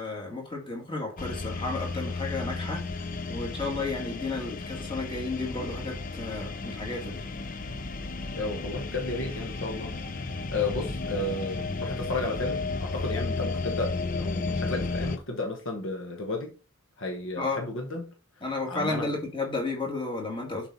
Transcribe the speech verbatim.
مخرج مخرج عبقري الصراحة، عمل أكتر من حاجة ناجحة، وإن شاء الله يعني يدينا كذا سنة الجايين دي برضه حاجات من الحاجات دي. والله بجد يا ريت يعني ان شاء الله. آه بص آه روح تتفرج على فيلم، اعتقد يعني انت ممكن تبدا، شكلك يعني ممكن تبدا مثلا بتبادي، اه هتحبه جدا. أنا فعلا ده عمل اللي كنت هبدأ بيه برضه لما أنت قلت.